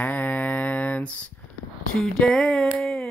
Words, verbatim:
Today